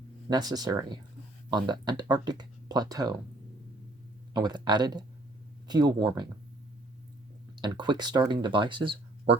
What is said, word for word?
necessary on the Antarctic plateau, and with added fuel warming and quick starting devices,